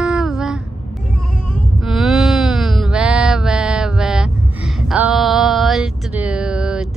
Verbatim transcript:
Mm, all through